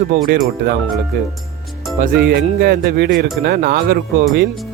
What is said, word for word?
போகக்கூடிய ரோட்டு தான் உங்களுக்கு. பஸ் எங்கே இந்த வீடு இருக்குன்னா நாகர்கோவில்